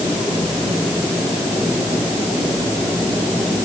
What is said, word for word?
(no speech)